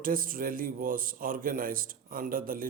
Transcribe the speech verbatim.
protest rally was organized under the leadership